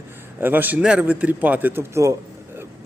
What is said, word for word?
ваші нерви тріпати. Тобто